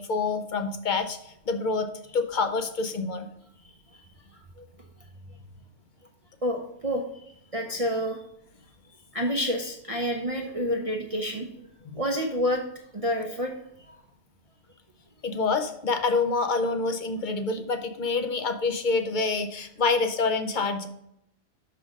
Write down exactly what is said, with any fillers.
Info from scratch, the broth took hours to simmer. Oh, oh, that's uh, ambitious. I admire your dedication. Was it worth the effort? It was. The aroma alone was incredible, but it made me appreciate why, why restaurants charge